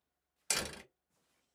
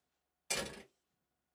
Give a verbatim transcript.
(no speech)